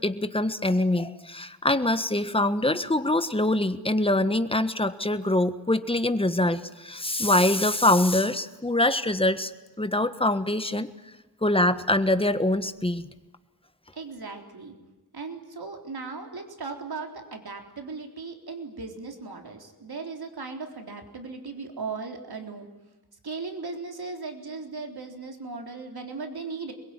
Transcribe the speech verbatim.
it becomes enemy. I must say, founders who grow slowly in learning and structure grow quickly in results, while the founders who rush results without foundation collapse under their own speed. Exactly. And so now let's talk about the adaptability in business models. There is a kind of adaptability we all uh, know. Scaling businesses adjust their business model whenever they need it.